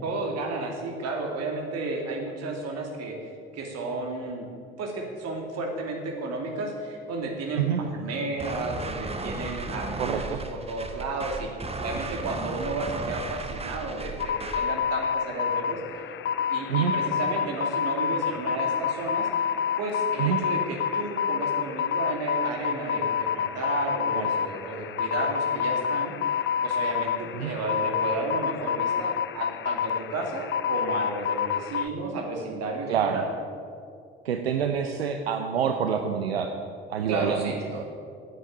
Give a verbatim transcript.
Todos ganan así, claro. Obviamente hay muchas zonas que, que son, pues que son fuertemente económicas, donde tienen Ujú. palmeras, donde tienen arbustos Correcto. por todos lados y obviamente cuando uno va se queda fascinado de, de que tengan tantas áreas verdes y, y Ujú. precisamente, ¿no? Si no vives en una de estas zonas, pues el Ujú. hecho de que tú pongas tu granito de ane- arena de, de plantar o de, Claro. o de cuidar los que ya están, pues obviamente Ujú. le, va- le puede dar una mejor vista a tanto a tu casa como a los de los vecinos, al vecindario en Claro. general. Que tengan ese amor por la comunidad, Claro, ayudaría sí. mucho.